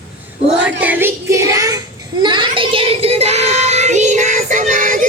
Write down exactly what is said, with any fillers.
ஓட்ட விக்கிற நாட்டை கெடுத்துதான் நீ நாசமாக